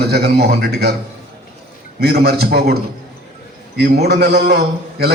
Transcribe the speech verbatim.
జగన్మోహన్ రెడ్డి గారు మీరు మర్చిపోకూడదు. ఈ మూడు నెలల్లో